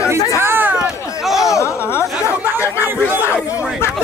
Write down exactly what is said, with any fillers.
He tired. Oh, let's go.